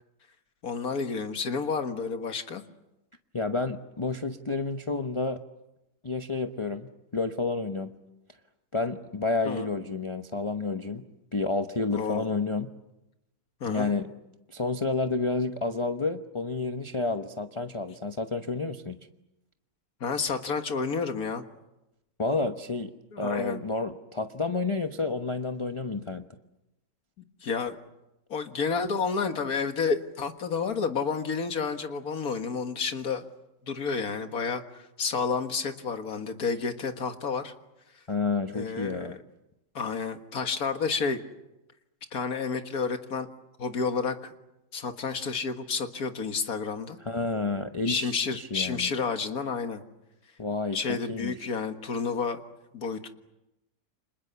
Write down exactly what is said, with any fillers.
Onlarla ilgileniyorum. Senin var mı böyle başka? Ya ben boş vakitlerimin çoğunda ya şey yapıyorum. LoL falan oynuyorum. Ben bayağı iyi Hı. LoL'cuyum yani sağlam LoL'cuyum. Bir altı yıldır falan O. oynuyorum. Hı hı. Yani son sıralarda birazcık azaldı. Onun yerini şey aldı. Satranç aldı. Sen satranç oynuyor musun hiç? Ben satranç oynuyorum ya. Valla şey e, Aynen. norm, tahtadan mı oynuyorsun yoksa online'dan da oynuyor musun internette? Ya o genelde online tabii, evde tahta da var da babam gelince anca babamla oynuyorum. Onun dışında duruyor yani. Baya sağlam bir set var bende. D G T tahta var. Ha, çok iyi Ee, ya. aynen. Taşlarda şey, bir tane emekli öğretmen hobi olarak satranç taşı yapıp satıyordu Instagram'da. Ha, el işi Şimşir, taşı yani. şimşir ağacından aynen. Vay çok Şeyde büyük iyiymiş. yani, turnuva boyutu.